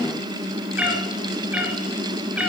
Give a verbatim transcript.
(no speech)